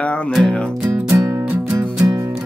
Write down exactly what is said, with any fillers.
down there.